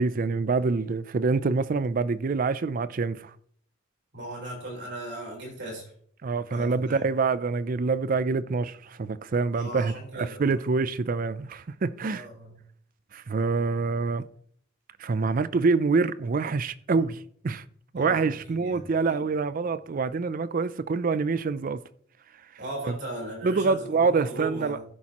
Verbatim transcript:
بيس يعني من بعد ال... في الانتر مثلا من بعد الجيل العاشر ما عادش ينفع. ما هو انا كنت انا جيل تاسع. اه فانا اللاب بتاعي فتمام. بعد انا جيل اللاب بتاعي جيل اتناشر ففاكسان بقى اه عشان انتهت كده. قفلت في وشي تمام. اه آه. ف... فما عملته فيم وير وحش قوي. اه وحش موت كتير. يا لهوي، ده انا بضغط وبعدين اللي ماك او اس كله انيميشنز اصلا. اه فانت تضغط الانيميشنز واقعد استنى بقى.